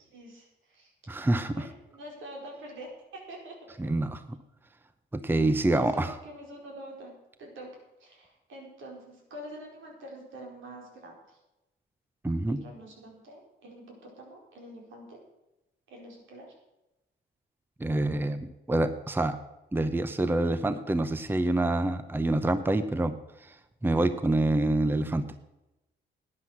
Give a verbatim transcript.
Quis, no estaba tan perdida. No. Ok, sigamos. Bueno, saquemos uno la otra. Te toca. Entonces, ¿cuál es el animal terrestre más grande? Ujú. ¿El rinoceronte, el hipopótamo, el elefante, el oso polar? Eh, puede- o sea, debería ser el elefante. No sé si hay una, hay una trampa ahí, pero me voy con el elefante.